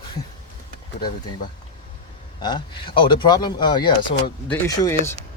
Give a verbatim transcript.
put everything back. Huh? Oh, the problem, uh, yeah, so the issue is